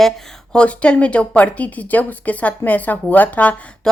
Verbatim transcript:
hostel में जब पढ़ती थी, जब उसके साथ में ऐसा हुआ था तो